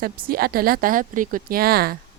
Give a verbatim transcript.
persepsi adalah tahap berikutnya.